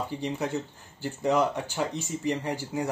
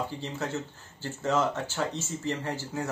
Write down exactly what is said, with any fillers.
आपकी गेम का जो जितना अच्छा ई सी पी एम है, जितने